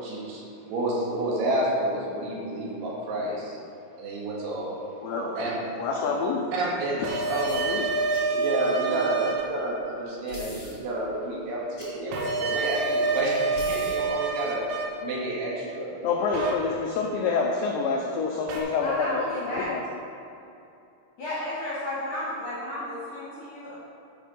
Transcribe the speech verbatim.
She was what was what was asked was, what do you believe about Christ? And then he went to a well, rant. Well, that's what I believe. Rampant. That was what I believe. Yeah, we gotta, we gotta understand that. You gotta, we have to take it. You always gotta make it extra. No, bro, there's some things that have a simple answer to it. Some things have a hard answer. Yeah, it's like when I'm like when I'm listening to you.